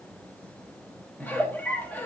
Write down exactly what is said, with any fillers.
(no speech)